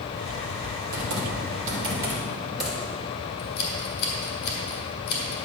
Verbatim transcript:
(no speech)